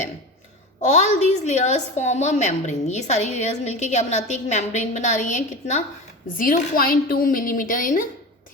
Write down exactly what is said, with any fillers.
all these layers form a membrane, ये सारी layers मिलके क्या बनाती है, एक मेम्ब्रेन बना रही हैं, कितना जीरो पॉइंट टू मिलीमीटर इन